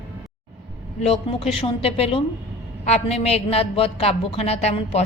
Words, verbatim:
লোকমুখে শুনতে পেলুম আপনি মেঘনাদ বধ কাব্যখানা তেমন